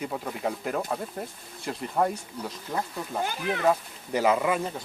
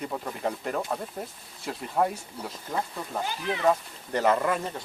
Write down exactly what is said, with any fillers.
tipo tropical, pero a veces, si os fijáis, los clastros, las piedras de la araña, que son